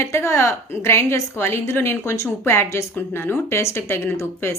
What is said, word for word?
మెత్తగా గ్రైండ్ చేసుకోవాలి. ఇందులో నేను కొంచెం ఉప్పు యాడ్ చేసుకుంటున్నాను, టేస్ట్కి తగినంత ఉప్పు వేసి.